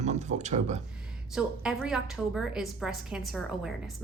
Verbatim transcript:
month of October? So every October is Breast Cancer Awareness Month.